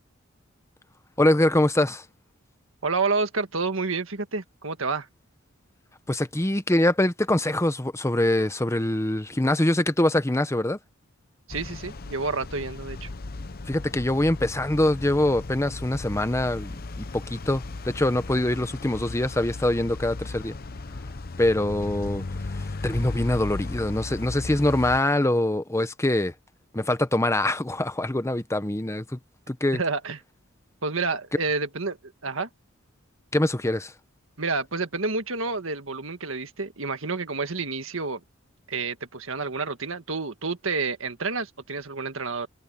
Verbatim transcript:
Hola Edgar, ¿cómo estás? Hola, hola Oscar, todo muy bien, fíjate, ¿cómo te va? Pues aquí quería pedirte consejos so- sobre, sobre el gimnasio. Yo sé que tú vas al gimnasio, ¿verdad? Sí, sí, sí, llevo rato yendo, de hecho. Fíjate que yo voy empezando, llevo apenas una semana y poquito. De hecho, no he podido ir los últimos dos días, había estado yendo cada tercer día. Pero termino bien adolorido. No sé, no sé si es normal o, o es que me falta tomar agua o alguna vitamina. ¿Tú, tú qué, Pues mira, qué, eh, depende, ajá, qué me sugieres? mira, pues depende mucho, ¿no? Del volumen que le diste. Imagino que como es el inicio, eh, te pusieron alguna rutina. ¿Tú, tú te entrenas o tienes algún entrenador?